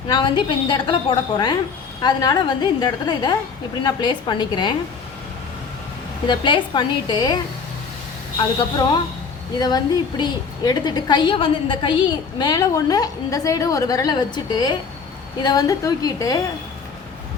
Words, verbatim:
நான் வந்து இப்போ இந்த இடத்துல போட போகிறேன். அதனால் வந்து இந்த இடத்துல இதை இப்படி நான் ப்ளேஸ் பண்ணிக்கிறேன். இதை ப்ளேஸ் பண்ணிவிட்டு அதுக்கப்புறம் இதை வந்து இப்படி எடுத்துகிட்டு கையை வந்து இந்த கை மேலே ஒன்று இந்த சைடு ஒரு விரலை வச்சுட்டு இதை வந்து தூக்கிட்டு